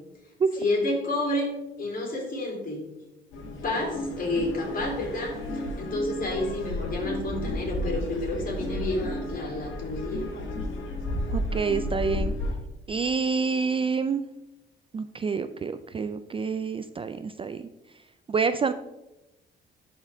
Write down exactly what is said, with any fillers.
Si es de cobre y no se siente paz, eh, capaz, ¿verdad? Entonces ahí sí, mejor llama al fontanero, pero primero examine bien la, la, la tubería. Ok, está bien. Y... Ok, ok, ok, ok, está bien, está bien. Voy a examinar...